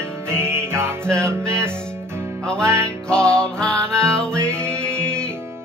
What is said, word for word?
the optimist, when called Hannah Lee.